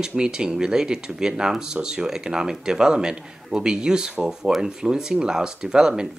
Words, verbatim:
meeting related to Vietnam's socio-economic development will be useful for influencing Laos' development